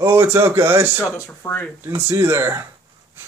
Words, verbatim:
Oh, what's up, guys? Got this for free. Didn't see you there.